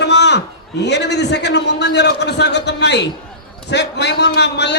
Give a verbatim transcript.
ఎనిమిది సెకండ్లు ముందంజలో కొనసాగుతున్నాయి. షేక్ మైమూన్ మల్లె